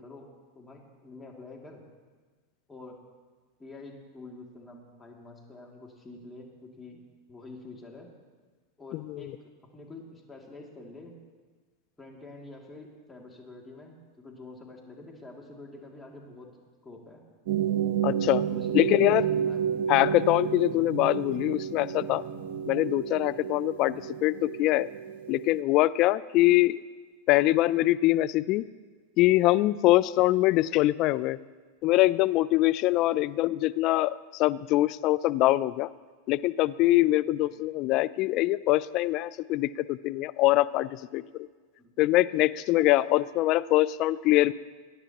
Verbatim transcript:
करो तो भाई इनमें अप्लाई कर। और एआई टूल यूज करना भाई मस्त है, उनको सीख ले क्योंकि वही फ्यूचर है। और हम्म, एक अपने को स्पेशलाइज कर ले फ्रंट एंड या फिर साइबर सिक्योरिटी में, तेरे को जोन सा बेस्ट लगे। देख साइबर सिक्योरिटी का भी आगे बहुत स्कोप है, अच्छा। साइबर सिक्योरिटी लेकिन बहुत यार चलता है। हैकाथॉन की जो तूने बात बोली उसमें ऐसा था, मैंने दो चार हैकाथॉन में पार्टिसिपेट तो किया है, लेकिन हुआ क्या कि पहली बार मेरी टीम ऐसी थी कि हम फर्स्ट राउंड में डिस्क्वालीफाई हो गए, तो मेरा एकदम मोटिवेशन और एकदम जितना सब जोश था वो सब डाउन हो गया। लेकिन तब भी मेरे को दोस्तों ने समझाया कि "ए, ये फर्स्ट टाइम है, ऐसा कोई दिक्कत होती नहीं है और आप पार्टिसिपेट करो"। फिर मैं एक नेक्स्ट में गया और उसमें हमारा फर्स्ट राउंड क्लियर